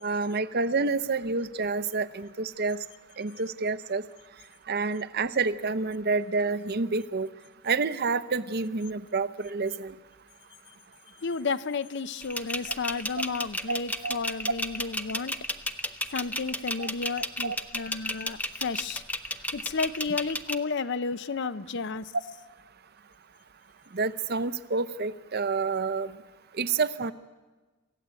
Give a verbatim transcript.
Uh, my cousin is a huge jazz uh, enthusiast, enthusiast, and as I recommended uh, him before, I will have to give him a proper listen. You definitely should. His album are great for when you want something familiar yet uh, fresh. It's like really cool evolution of jazz. That sounds perfect. Uh, it's a fun